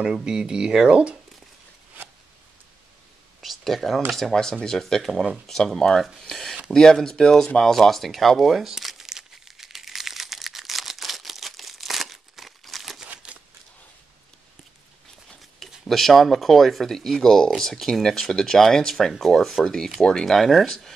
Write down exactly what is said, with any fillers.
to be the Herald. Just thick. I don't understand why some of these are thick and one of some of them aren't. Lee Evans, Bills. Miles Austin, Cowboys. LaShawn McCoy for the Eagles. Hakeem Nicks for the Giants. Frank Gore for the forty-niners.